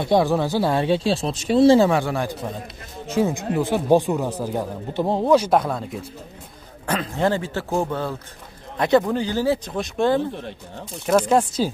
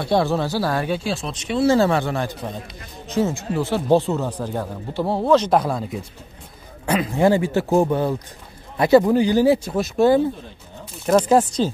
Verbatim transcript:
aka arzon aytsa nariga keyin sotishga undan ham arzon aytib qo'yadi. Shuning uchun do'stlar bosaverasizlar gapini. Bu tomon voshi taxlanib ketibdi. Yana bitta Cobalt. Aka buni yili nechi qo'shib qo'yaymi? Kraskasi-chi?